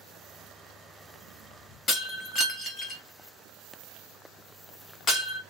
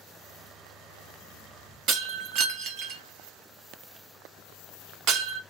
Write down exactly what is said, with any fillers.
(no speech)